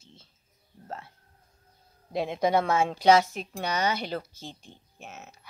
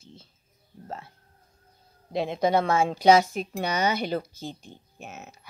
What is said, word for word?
Kitty. Diba? Then, ito naman, classic na Hello Kitty. Yan.